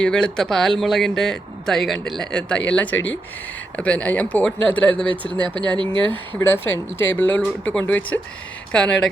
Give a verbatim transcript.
ഈ വെളുത്ത പാൽമുളകിൻ്റെ തൈ കണ്ടില്ല, തൈയല്ല ചെടി. അപ്പം ഞാൻ പോട്ടിനകത്തിലായിരുന്നു വെച്ചിരുന്നത്. അപ്പം ഞാനിങ്ങ് ഇവിടെ ഫ്രണ്ട് ടേബിളിലോട്ട് കൊണ്ടുവച്ച്, കാരണം ഇട